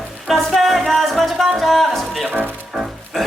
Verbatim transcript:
라스베가스 반짝반짝 하시면 돼요.